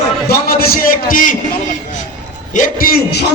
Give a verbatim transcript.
বাংলাদেশে একটি একটি